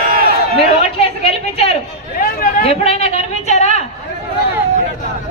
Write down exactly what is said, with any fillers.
మీరు ఓట్లేసి గెలిపించారు, ఎప్పుడైనా కనిపించారా?